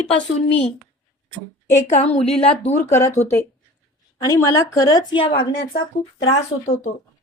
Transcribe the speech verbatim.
पासून मी एका मुलीला दूर करत होते आणि मला खरंच या वागण्याचा खूप त्रास होत होतो.